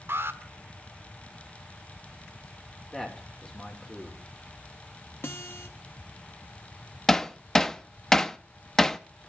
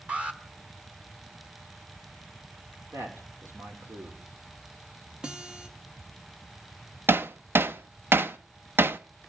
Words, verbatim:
That is my clue.